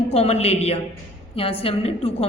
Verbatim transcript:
common ले लिया, यहाँ से हमने टू कॉमन